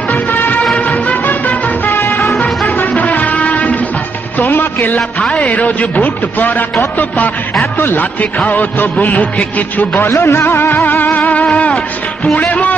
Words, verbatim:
তোমাকে লাথায় রোজ বুট পরা কত পা, এত লাথি খাও তবু মুখে কিছু বলো না। পুড়ে